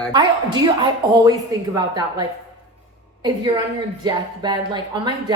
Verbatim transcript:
I do you I always think about that, like if you're on your deathbed, like on my death